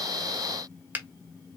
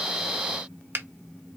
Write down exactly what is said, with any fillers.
(no speech)